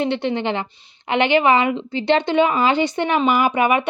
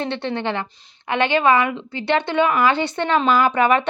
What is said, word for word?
చెందుతుంది కదా. అలాగే వారు విద్యార్థులు ఆశిస్తున్న మా ప్రవర్తన